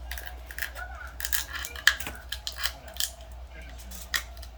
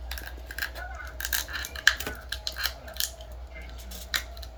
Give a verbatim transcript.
(no speech)